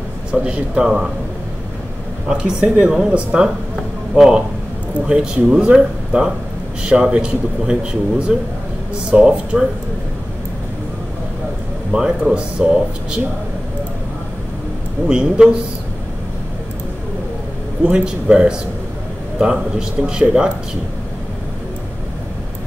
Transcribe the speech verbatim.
Só digitar lá. Aqui sem delongas, tá? Ó, current user, tá? Chave aqui do current user, software, Microsoft, Windows, current version, tá? A gente tem que chegar aqui.